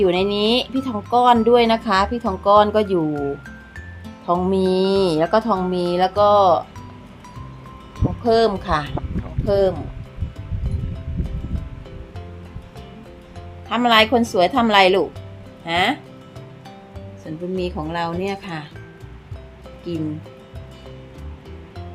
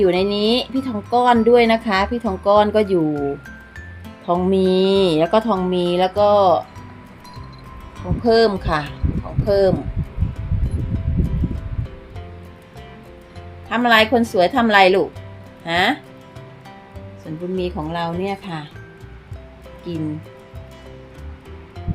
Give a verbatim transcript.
อยู่ในนี้พี่ทองก้อนด้วยนะคะพี่ทองก้อนก็อยู่ทองมีแล้วก็ทองมีแล้วก็ทองเพิ่มค่ะทองเพิ่มทำอะไรคนสวยทำอะไรลูกฮะส่วนบุญมีของเราเนี่ยค่ะกิน